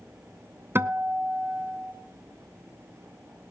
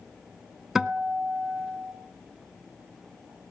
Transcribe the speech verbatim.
(no speech)